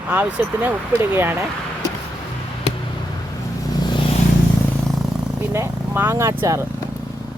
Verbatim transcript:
ആവശ്യത്തിന് ഉപ്പിടുകയാണ്. പിന്നെ മാങ്ങാച്ചാറ്,